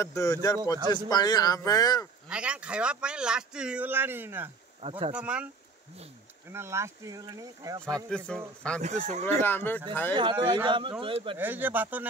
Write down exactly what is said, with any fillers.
दो हजार पच्चीस पाई आमे आगा खाइबा पाई लास्ट ही होलानी ना वर्तमान एना लास्ट ही होलानी खाइबा पाई शांति शांति सुंगला आमे खाए ए जे भात